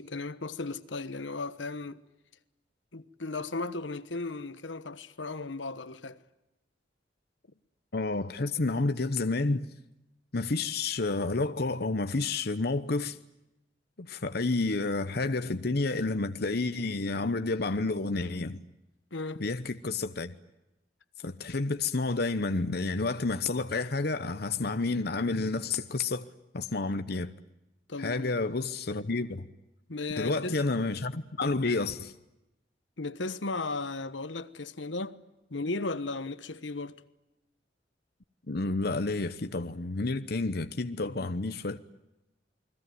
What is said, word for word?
كلمات نفس الستايل يعني، هو فاهم. لو سمعت أغنيتين كده متعرفش تفرقهم من بعض ولا حاجة. اه، تحس ان عمرو دياب زمان مفيش علاقة او مفيش موقف في اي حاجة في الدنيا الا لما تلاقيه عمرو دياب عامل له اغنية مم. بيحكي القصة بتاعته، فتحب تسمعه دايما. يعني وقت ما يحصل لك اي حاجة هسمع مين عامل نفس القصة؟ هسمع عمرو دياب. طب حاجة بص رهيبة. دلوقتي بتس... انا مش عارف اسمع له ليه اصلا. بتسمع، بقول لك اسمه ده منير ولا مالكش فيه برضه؟ لا ليا فيه طبعا، منير كينج اكيد طبعا ليه شوية